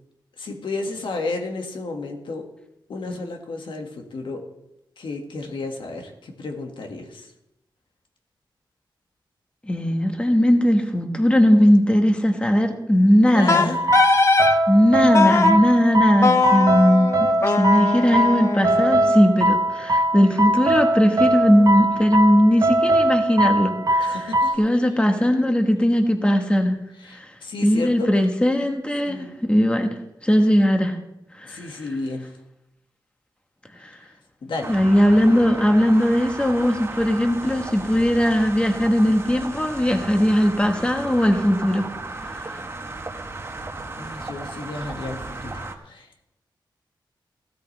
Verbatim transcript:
Si pudiese saber en este momento una sola cosa del futuro, ¿qué querrías saber? ¿Qué preguntarías? Eh, realmente del futuro no me interesa saber nada. Nada, nada, nada. Si, si me dijera algo del pasado, sí, pero del futuro prefiero pero ni siquiera imaginarlo. Que vaya pasando lo que tenga que pasar. Sí, Vivir el ¿cierto? presente y bueno, ya llegará. Sí, sí, bien. Dale. Y hablando, hablando de eso, vos, por ejemplo, si pudieras viajar en el tiempo, ¿viajarías al pasado o al futuro? Uy, yo sí viajaría al futuro.